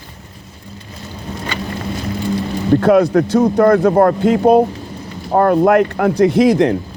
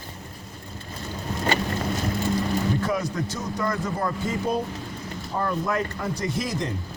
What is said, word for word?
Because the two-thirds of our people are like unto heathen.